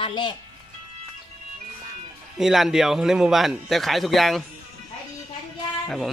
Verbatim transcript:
ร้านแรกนี่ร้านเดียวในหมู่บ้านแต่ขายทุกอย่างขายดีขายทุกอย่างครับผม